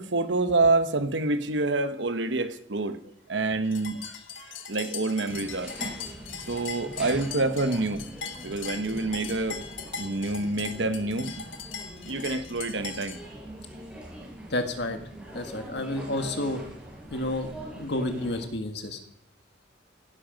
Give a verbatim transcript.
Photos are something which you have already explored, and like old memories are. So I will prefer new, because when you will make a new make them new, you can explore it anytime. That's right. That's right. I will also, you know, go with new experiences.